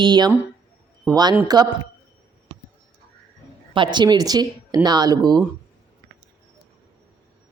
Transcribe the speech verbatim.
బియ్యం one cup, పచ్చిమిర్చి నాలుగు,